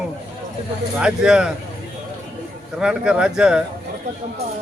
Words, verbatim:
ರಾಜ್ಯ ಕರ್ನಾಟಕ ರಾಜ್ಯ